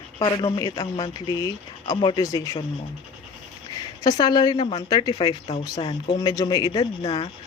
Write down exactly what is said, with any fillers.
para lumiit ang monthly amortization mo. Sa salary naman, thirty-five thousand. Kung medyo may edad na,